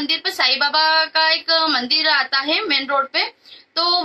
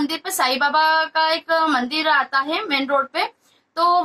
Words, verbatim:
मंदिर पे साईं बाबा का एक मंदिर आता है मेन रोड पे, तो